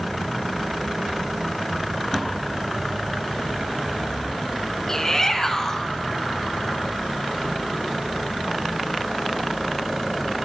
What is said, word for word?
(no speech)